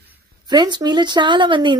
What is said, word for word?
friends, మీలో చాలా మంది